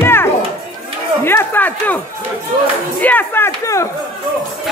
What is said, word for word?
Yes. Yes, I do. Yes, I do.